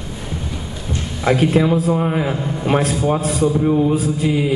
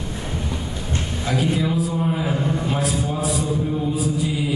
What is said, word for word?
Aqui temos uma, umas fotos sobre o uso de